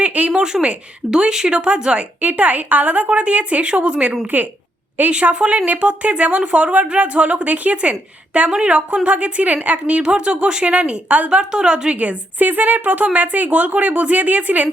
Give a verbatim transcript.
এই মরশুমে দুই শিরোপা জয়, এটাই আলাদা করে দিয়েছে সবুজ মেরুনকে। এই সাফল্যের নেপথ্যে যেমন ফরওয়ার্ডরা ঝলক দেখিয়েছেন, তেমনই রক্ষণভাগে ছিলেন এক নির্ভরযোগ্য সেনানী আলবার্তো রদ্রিগেজ। সিজনের প্রথম ম্যাচেই গোল করে বুঝিয়ে দিয়েছিলেন